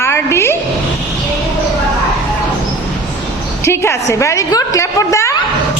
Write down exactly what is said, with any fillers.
RD ঠিক আছে, very good, clap for them.